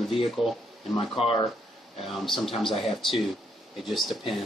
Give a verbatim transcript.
vehicle in my car. Um, sometimes I have two. It just depends.